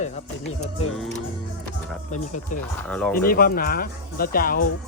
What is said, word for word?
ครับไม่มีเคาน์เตอร์ไม่มีเคาน์เตอร์ทีนี้ความหนาเราจะเอา